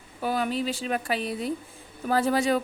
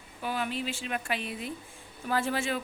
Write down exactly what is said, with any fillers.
ও আমি বেশিরভাগ খাইয়ে দিই। তো মাঝে মাঝে